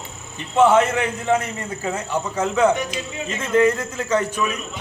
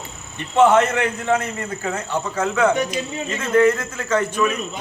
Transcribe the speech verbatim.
ഇപ്പൊ ഹൈ റേഞ്ചിലാണ് ഇനി നിൽക്കുന്നത്. അപ്പൊ കൽബ ഇത് ധൈര്യത്തിൽ കഴിച്ചോളി.